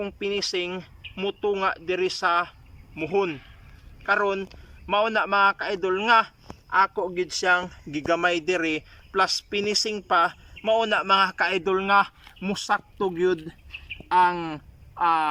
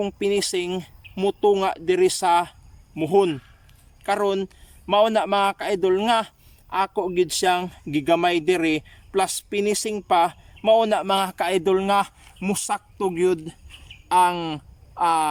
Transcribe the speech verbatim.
akong pinising mutunga diri sa muhon. Karon mao na mga ka-idol nga ako gid siyang gigamay diri plus pinising pa, mao na mga ka-idol nga musakto gyud ang uh,